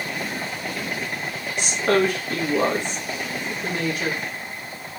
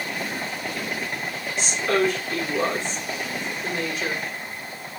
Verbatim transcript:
So she was the major.